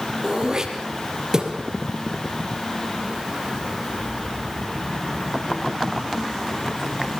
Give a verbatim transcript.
(no speech)